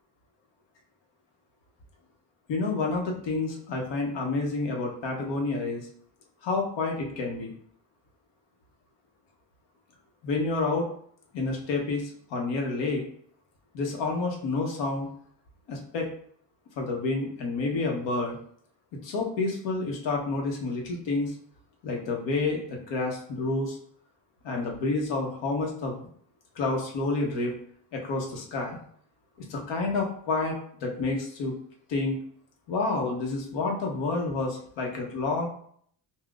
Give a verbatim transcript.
You know, one of the things I find amazing about Patagonia is how quiet it can be. When you are out in the steppes or near a lake, there's almost no sound except for the wind and maybe a bird. It's so peaceful you start noticing little things like the way the grass grows and the breeze or how much the clouds slowly drift across the sky. It's a kind of quiet that makes you think, wow, this is what the world was like a long